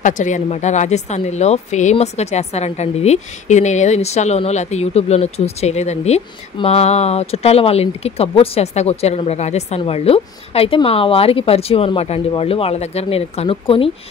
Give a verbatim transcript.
పచ్చడి అనమాట. రాజస్థానీలో ఫేమస్గా చేస్తారంటండి ఇది. ఇది నేను ఏదో ఇన్స్టాలోనో లేకపోతే యూట్యూబ్లోనో చూసి చేయలేదండి. మా చుట్టాల వాళ్ళ ఇంటికి కబోర్డ్స్ చేస్తాక వచ్చారనమాట రాజస్థాన్ వాళ్ళు. అయితే మా వారికి పరిచయం అనమాట అండి వాళ్ళు. వాళ్ళ దగ్గర నేను కనుక్కొని